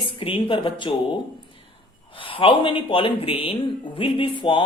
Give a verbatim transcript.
screen पर बच्चों how many pollen grain will be form